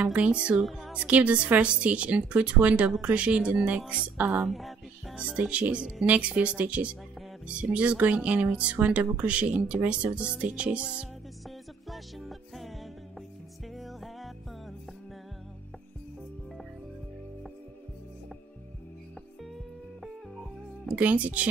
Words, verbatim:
I'm going to skip this first stitch and put one double crochet in the next um stitches next few stitches. So I'm just going in with one double crochet in the rest of the stitches. I'm going to chain